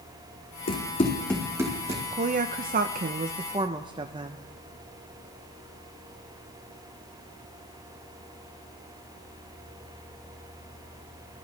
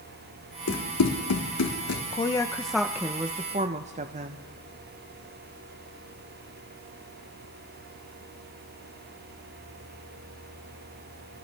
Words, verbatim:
Kolya Kosatkin was the foremost of them.